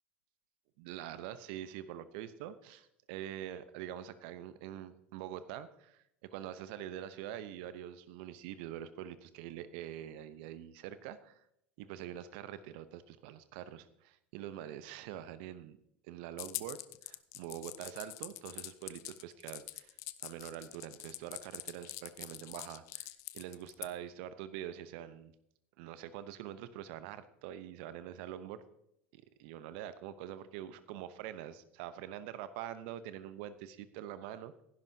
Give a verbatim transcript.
La verdad, sí, sí, por lo que he visto, eh, digamos acá en, en Bogotá, eh, cuando vas a salir de la ciudad hay varios municipios, varios pueblitos que hay, le- eh, ahí, ahí cerca, y pues hay unas carreterotas pues para los carros, y los manes se bajan en, en la longboard, como Bogotá es alto, todos esos pueblitos pues quedan a menor altura, entonces toda la carretera es prácticamente en bajada, y les gusta, he visto hartos videos y se van, no sé cuántos kilómetros, pero se van harto y se van en esa longboard y, y uno le da como cosa porque, uf, como frenas, o sea, frenan derrapando, tienen un guantecito en la mano.